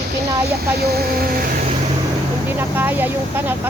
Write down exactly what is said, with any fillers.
Kinaya pa yung, hindi na kaya yung kanal.